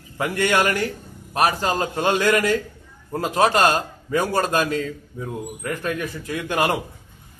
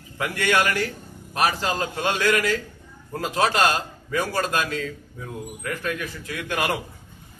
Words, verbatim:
పనిచేయాలని, పాఠశాలలో పిల్లలు లేరని ఉన్న చోట మేము కూడా దాన్ని మీరు రేషనలైజేషన్ చేయొద్దని అనం.